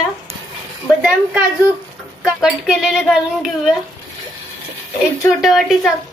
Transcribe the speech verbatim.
बदाम काजू कट केलेले घालून घेऊया. एक छोटी वाटी